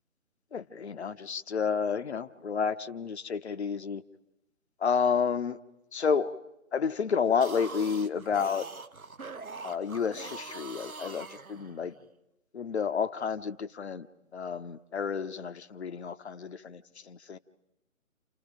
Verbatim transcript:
You know, just uh, you know, relaxing, just taking it easy. Um, so I've been thinking a lot lately about uh, U S history. I've, I've just been like into all kinds of different um, eras, and I've just been reading all kinds of different interesting things.